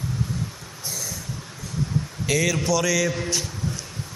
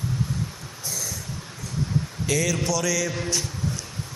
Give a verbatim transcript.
এরপরে